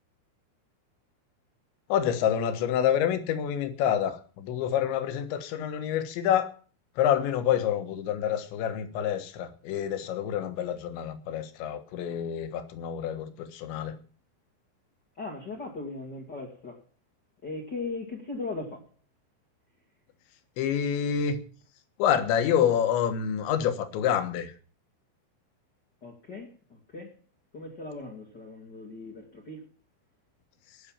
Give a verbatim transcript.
Oggi è stata una giornata veramente movimentata. Ho dovuto fare una presentazione all'università, però almeno poi sono potuto andare a sfogarmi in palestra ed è stata pure una bella giornata in palestra. Ho pure fatto un nuovo record personale. Ah, ce l'hai fatto quindi andare in palestra? E che, che ti sei trovato a fare? E guarda, io um, oggi ho fatto gambe. Ok, ok. Come stai lavorando? Stai lavorando di ipertrofia?